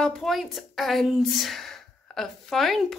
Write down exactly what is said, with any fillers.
PowerPoint and a phone